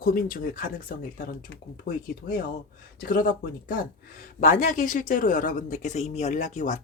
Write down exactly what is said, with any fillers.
고민 중일 가능성이 일단은 조금 보이기도 해요. 이제 그러다 보니까 만약에 실제로 여러분들께서 이미 연락이 왔다